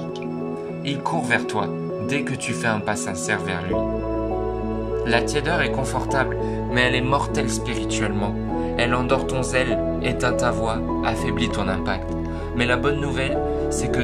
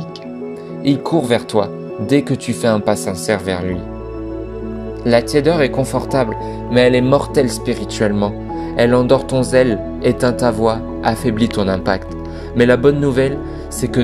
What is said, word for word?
Il court vers toi dès que tu fais un pas sincère vers lui. La tiédeur est confortable, mais elle est mortelle spirituellement. Elle endort ton zèle, éteint ta voix, affaiblit ton impact. Mais la bonne nouvelle, c'est que